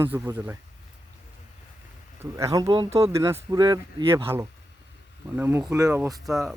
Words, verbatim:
উপজেলায়। তো এখন পর্যন্ত দিনাজপুরের ইয়ে ভালো, মানে মুকুলের অবস্থা